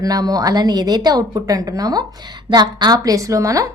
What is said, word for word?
ఉన్నామో అలానే ఏదైతే అవుట్పుట్ అంటున్నామో దా ఆ ప్లేస్లో మనం